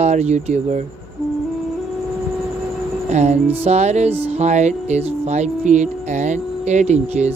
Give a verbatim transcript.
are YouTuber. And Cyrus' height is five feet and eight inches.